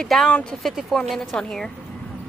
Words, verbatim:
Down to fifty-four minutes on here.